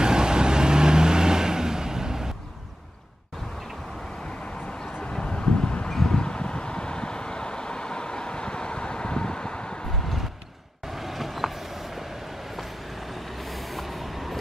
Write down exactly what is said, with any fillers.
(no speech)